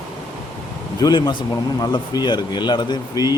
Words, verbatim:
ஜூலை மாதம் போனோம்னா நல்லா ஃப்ரீயாக இருக்குது, எல்லா இடத்தையும் ஃப்ரீ